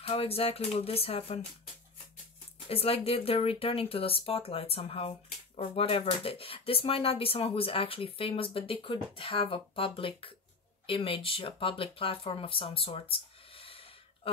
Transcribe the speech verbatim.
How exactly will this happen? It's like they're, they're returning to the spotlight somehow, or whatever. This might not be someone who's actually famous, but they could have a public image, a public platform of some sorts.